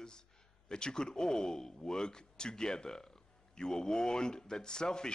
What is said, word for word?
that you could all work together. You were warned that selfish